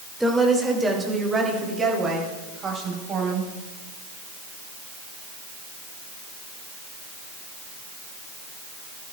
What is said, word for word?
Don't let his head down until you're ready for the getaway, cautioned the foreman.